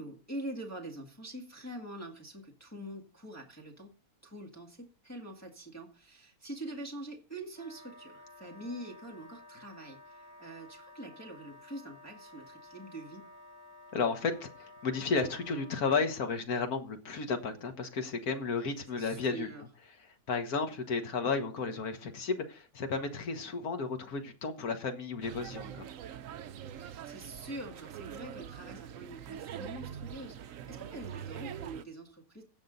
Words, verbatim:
Et les devoirs des enfants, j'ai vraiment l'impression que tout le monde court après le temps, tout le temps, c'est tellement fatigant. Si tu devais changer une seule structure, famille, école ou encore travail, euh, tu crois que laquelle aurait le plus d'impact sur notre équilibre de vie? Alors en fait, modifier la structure du travail, ça aurait généralement le plus d'impact, hein, parce que c'est quand même le rythme de la vie adulte, hein. Sûr. Par exemple, le télétravail ou encore les horaires flexibles, ça permettrait souvent de retrouver du temps pour la famille ou les loisirs encore. C'est sûr, c'est vrai que le travail, ça prend une place monstrueuse. Est-ce qu'il y a des exemples où des entreprises